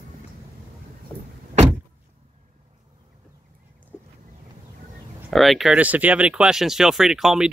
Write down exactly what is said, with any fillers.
All right, Curtis, if you have any questions, feel free to call me